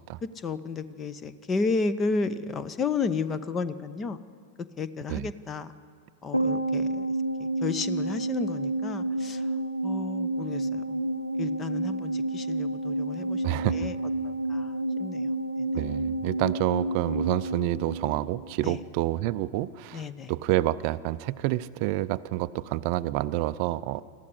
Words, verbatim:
그쵸. 근데 그게 이제 계획을 어 세우는 이유가 그거니깐요. 그 계획대로 네. 하겠다. 어 요렇게 이렇게 결심을 하시는 거니까 어 모르겠어요. 일단은 한번 지키시려고 노력을 해 보시는 게 어떨까 싶네요. 네네. 네. 일단 쪼끔 우선순위도 정하고 네. 기록도 해 보고 또 네네. 그에 맞게 약간 체크리스트 같은 것도 간단하게 만들어서 어